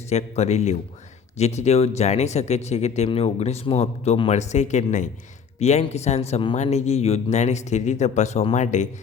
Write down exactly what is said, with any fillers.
Check કરી લેવું, જેથી તેઓ જાણી શકે છે કે તેમને ઓગણીસમો હપ્તો મળશે કે નહીં. પીએમ કિસાન સન્માન નિધિ યોજનાની સ્થિતિ તપાસવા માટે